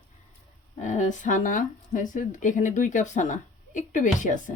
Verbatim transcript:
ছানা হয়েছে, এখানে দুই কাপ ছানা, একটু বেশি আছে।